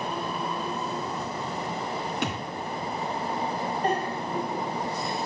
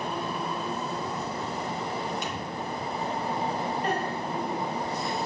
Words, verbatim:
(no speech)